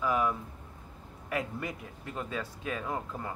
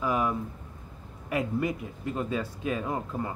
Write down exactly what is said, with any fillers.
um, admit it because they're scared. Oh, come on.